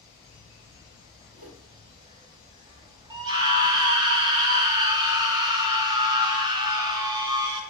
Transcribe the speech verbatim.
(no speech)